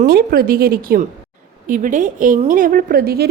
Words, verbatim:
എങ്ങനെ പ്രതികരിക്കും? ഇവിടെ എങ്ങനെ അവൾ പ്രതികരിക്കും?